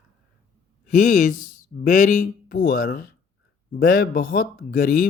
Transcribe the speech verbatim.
He is very poor. वह बहुत गरीब